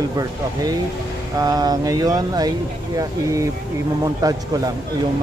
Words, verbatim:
Albert, okay? Uh, ngayon ay i-montage ko lang yung